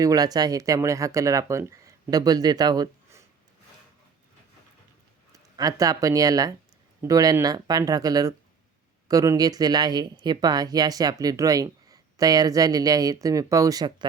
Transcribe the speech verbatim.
पिवळाचा आहे, त्यामुळे हा कलर आपण डबल देत आहोत. आता आपण याला डोळ्यांना पांढरा कलर करून घेतलेला आहे. हे पहा, ही अशी आपली ड्रॉइंग तयार झालेली आहे. तुम्ही पाहू शकता.